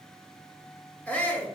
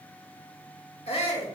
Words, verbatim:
Hey!